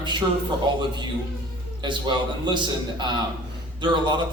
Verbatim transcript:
I'm sure for all of you as well. And listen, um, there are a lot of